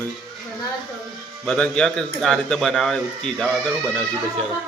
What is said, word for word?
બધાને ક્યાં કે આ રીતે બનાવે એવું કીધા વગર હું બનાવશું પછી